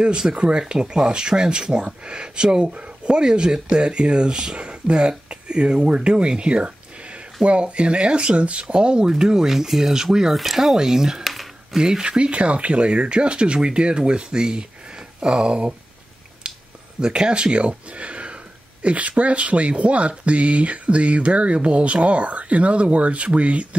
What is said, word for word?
is the correct Laplace transform. So what is it that is that uh, we're doing here? Well, in essence, all we're doing is we are telling the H V calculator, just as we did with the uh, the Casio, expressly what the the variables are. In other words, we